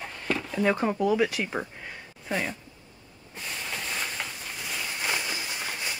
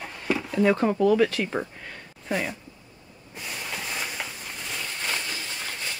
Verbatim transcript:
and they'll come up a little bit cheaper. So yeah.